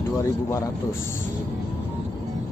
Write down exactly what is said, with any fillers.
dua ribu lima ratus.